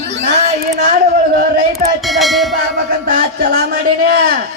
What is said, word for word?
ನಾ ಈ ನಾಡುಗಳಿಗೆ ರೈತ ಹಚ್ಚಿದ ದೀಪ ಆಗ್ಬೇಕಂತ ಚಲಾ ಮಾಡೀನಿ.